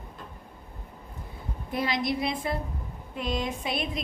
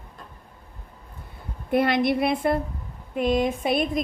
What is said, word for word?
ਤੇ ਹਾਂਜੀ ਫਰੈਂਡਸ, ਤੇ ਸਹੀ ਤਰੀਕੇ